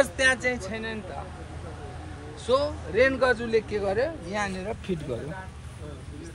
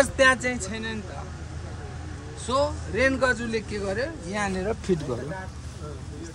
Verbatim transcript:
त्यहाँ चाहिँ छैन नि त सो रेन गजुले के गर्यो यहाँनिर फिट गर्यो